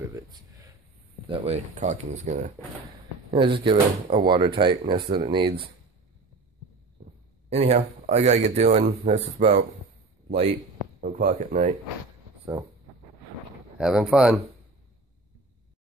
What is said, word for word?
rivets. That way caulking is gonna, you know, just give it a water tightness that it needs. Anyhow, I gotta get doing. This is about late o'clock at night, so having fun.